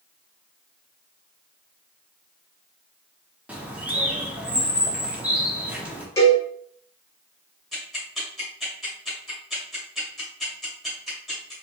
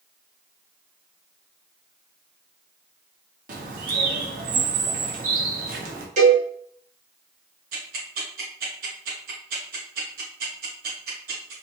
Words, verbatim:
(no speech)